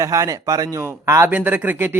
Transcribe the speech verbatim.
രഹാനെ പറഞ്ഞു. ആഭ്യന്തര ക്രിക്കറ്റ്